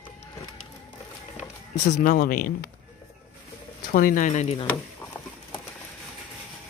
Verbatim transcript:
This is Melamine. twenty-nine ninety-nine.